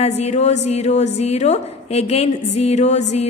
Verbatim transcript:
zero zero zero again zero zero